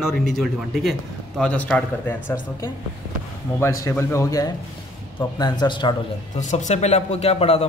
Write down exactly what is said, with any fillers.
और individual one, ठीक है। तो आज स्टार्ट करते हैं आंसर्स। ओके, मोबाइल स्टेबल पे हो गया है तो अपना आंसर स्टार्ट हो जाए। तो सबसे पहले आपको क्या पढ़ा था